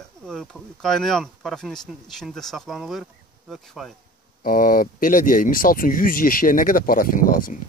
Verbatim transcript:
qaynayan parafinin içində saxlanılır və kifayət. Belə deyək, misal üçün yüz yeşiyə nə qədər parafin lazımdır?